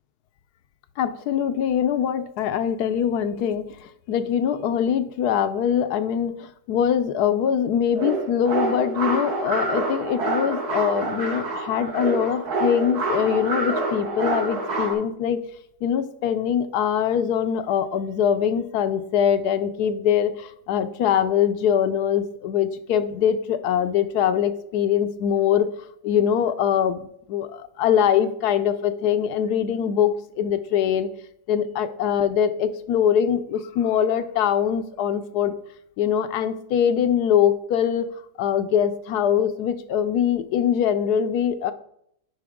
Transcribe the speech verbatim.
Absolutely. You know what? I, I'll tell you one thing that you know early travel. I mean, was uh, was maybe slow, but you know uh, I think it was uh, you know had a lot of things uh, you know which people have experienced, like you know spending hours on uh, observing sunset and keep their uh, travel journals, which kept their tra- uh, their travel experience more you know. Uh, alive kind of a thing, and reading books in the train, then uh, uh, then exploring smaller towns on foot, you know and stayed in local uh, guest house, which uh, we in general we uh,